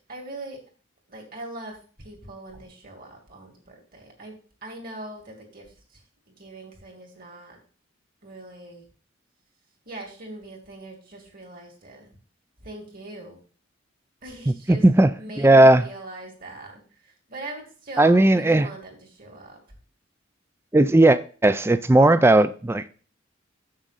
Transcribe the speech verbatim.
I really like I love people when they show up on the birthday. I I know that the gift giving thing is not really yeah, it shouldn't be a thing. I just realized it. Thank you. It just made me Yeah, realize that. But I would I still mean, really eh, want them to show up. it's yes, it's more about like